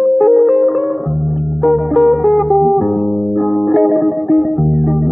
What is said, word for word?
(no speech)